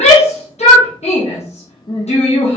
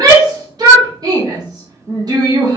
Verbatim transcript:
Mister Penis, do you